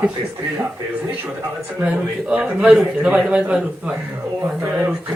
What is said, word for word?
Стріляти, знищувати, але це не вони. Давай руки, давай, давай, давай руки, давай. Давай, давай руки.